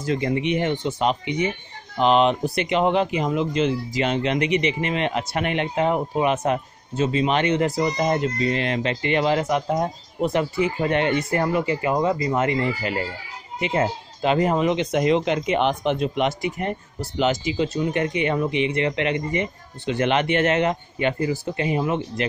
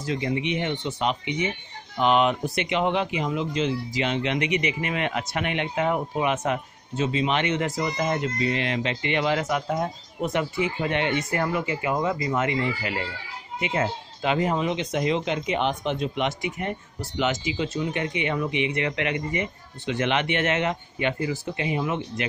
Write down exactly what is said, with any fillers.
जो गंदगी है उसको साफ़ कीजिए, और उससे क्या होगा कि हम लोग जो गंदगी देखने में अच्छा नहीं लगता है, वो थोड़ा सा जो बीमारी उधर से होता है, जो बैक्टीरिया वायरस आता है, वो सब ठीक हो जाएगा। इससे हम लोग क्या क्या होगा, बीमारी नहीं फैलेगा। ठीक है, तो अभी हम लोग के सहयोग करके आसपास जो प्लास्टिक है उस प्लास्टिक को चुन करके हम लोग एक जगह पे रख दीजिए, उसको जला दिया जाएगा या फिर उसको कहीं हम लोग